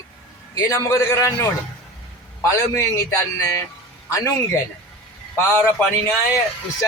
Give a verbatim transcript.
එහෙනම් මොකද කරන්න ඕනේ? පළමුවෙන් හිතන්න අනුන් ගැන. පාර පනින අය, උස